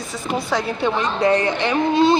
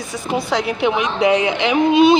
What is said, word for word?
Vocês conseguem ter uma ideia, é muito